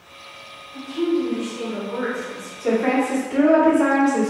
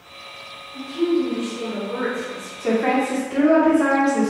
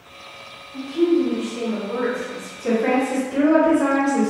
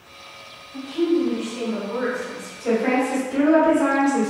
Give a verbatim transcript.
I can't understand the words. So Francis threw up his arms and